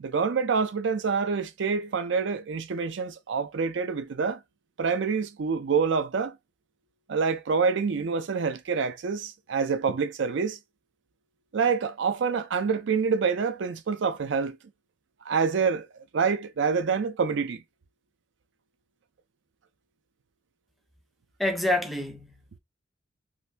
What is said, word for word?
The government hospitals are state funded institutions operated with the primary school goal of the like providing universal healthcare access as a public service, like often underpinned by the principles of health as a right rather than commodity. Exactly.